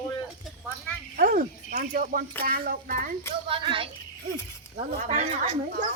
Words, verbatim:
บอลนั่งเออบอลโจบอลกาลกได้บอลไหนแล้วลูกตาหน่อยเหมือน